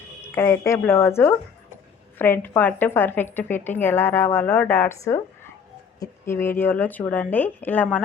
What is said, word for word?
ఇక్కడైతే blouse front part perfect fitting ఎలా రావాలో డాట్స్ ఈ వీడియోలో చూడండి. ఇలా మనం